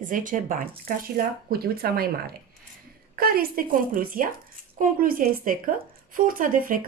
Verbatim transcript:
zece bani, ca și la cutiuța mai mare. Care este concluzia? Concluzia este că forța de frecvență